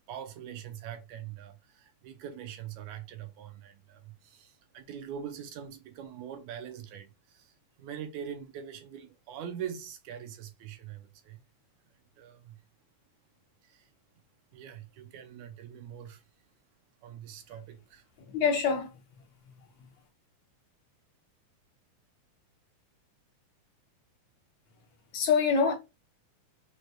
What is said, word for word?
Powerful nations act and uh, weaker nations are acted upon, and um, until global systems become more balanced, right? Humanitarian intervention will always carry suspicion, I would say. And um, yeah, you can uh, tell me more on this topic. Yeah, sure. So, you know,